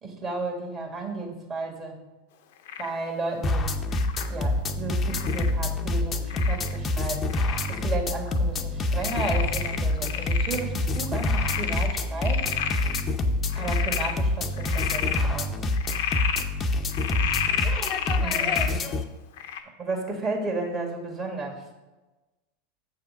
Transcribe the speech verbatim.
Ich glaube, die Herangehensweise bei Leuten, ja, diese psychosozialpädagogische Texte schreiben, ist vielleicht einfach ein bisschen strenger als jemand, der so ein esoterisches Buch einfach privat schreibt, aber thematisch vertritt das ja nicht auch. Was gefällt dir denn da so besonders?